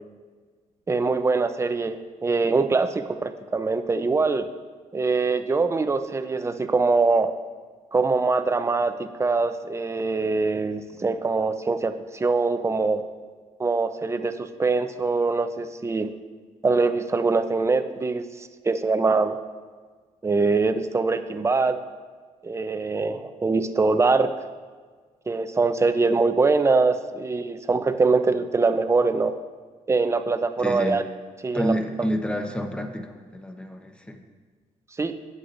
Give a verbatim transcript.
Eh, muy buena serie, eh, un clásico prácticamente. Igual, eh, yo miro series así como, como más dramáticas, eh, sí, como ciencia ficción, como, como series de suspenso. No sé si he visto algunas en Netflix que se llama, eh, he visto Breaking Bad, eh, he visto Dark, que son series muy buenas y son prácticamente de las mejores, ¿no? En la Sí, plataforma de sí. H- sí, en Pues la li- plataforma. literal son prácticamente las mejores. Sí. Sí,